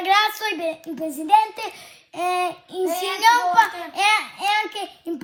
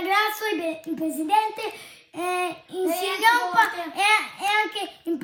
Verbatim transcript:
Grazie, il presidente, eh, insegnò un po' e anche